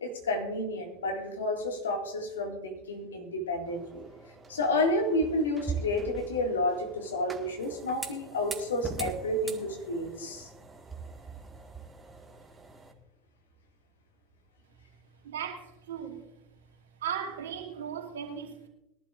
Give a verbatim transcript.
It's convenient, but it also stops us from thinking independently. So earlier people used creativity and logic to solve issues. Now we outsource everything to screens. That's true. Our brain grows when we